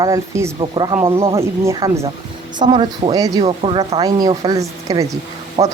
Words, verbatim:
على الفيسبوك: رحم الله ابني حمزة، ثمرة فؤادي وقرة عيني وفلذة كبدي.